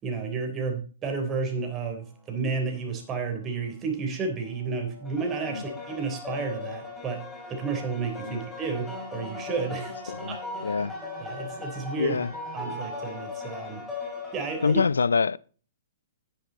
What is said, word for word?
you know, you're you're a better version of the man that you aspire to be or you think you should be, even though you might not actually even aspire to that, but the commercial will make you think you do or you should. So, Yeah. yeah, it's it's this weird Yeah. conflict, and it's um, yeah, I, I, Sometimes on that